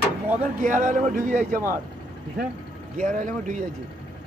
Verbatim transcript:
Mobile gear वाले में ढुक जाए मार, गियर वाले में ढुक जाए।